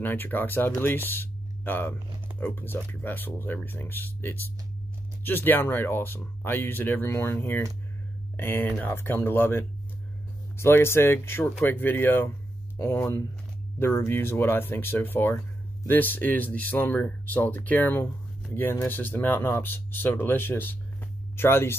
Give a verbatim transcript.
nitric oxide release. Um, opens up your vessels, everything's, it's just downright awesome. I use it every morning here, and I've come to love it. So like I said, short quick video on the reviews of what I think so far. This is the Slumber Salted Caramel. Again, this is the Mountain Ops So Delicious. Try these